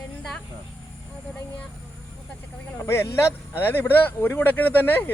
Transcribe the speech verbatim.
വെണ്ട തുടങ്ങിയ പച്ചക്കറികൾ. അപ്പൊ എല്ലാ അതായത് ഇവിടെ ഒരു കുടക്കിൽ തന്നെ